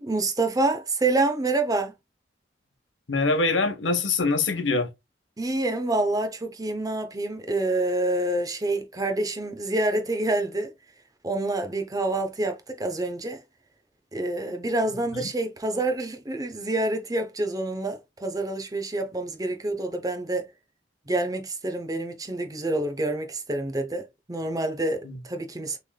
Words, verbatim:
Mustafa, selam, merhaba. Merhaba İrem, nasılsın? Nasıl gidiyor? İyiyim, vallahi çok iyiyim. Ne yapayım? Ee, şey, kardeşim ziyarete geldi. Onunla bir kahvaltı yaptık az önce. Ee, birazdan da şey, pazar ziyareti yapacağız onunla. Pazar alışverişi yapmamız gerekiyordu. O da ben de gelmek isterim. Benim için de güzel olur, görmek isterim dedi. Normalde tabii ki misafir